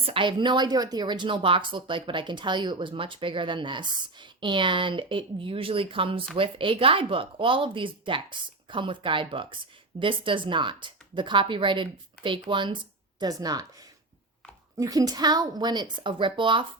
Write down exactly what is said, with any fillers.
I have no idea what the original box looked like, but I can tell you it was much bigger than this. And it usually comes with a guidebook. All of these decks come with guidebooks. This does not. The copyrighted fake ones does not. You can tell when it's a ripoff